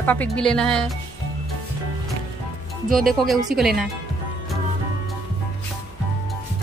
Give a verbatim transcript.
Pick भी लेना है, जो देखोगे उसी को लेना है।